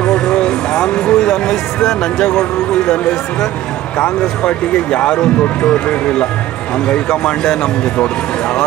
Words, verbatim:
ನಮಗೂ ಇದು ಅನ್ವಯಿಸ್ತದೆ, ನಂಜೇಗೌಡರಿಗೂ ಇದು ಅನ್ವಯಿಸ್ತದೆ. ಕಾಂಗ್ರೆಸ್ ಪಾರ್ಟಿಗೆ ಯಾರೂ ದೊಡ್ಡ ಲೀಡ್ರ್ ಇಲ್ಲ. ನಮ್ಮ ಹೈಕಮಾಂಡೇ ನಮಗೆ ದೊಡ್ಡದು.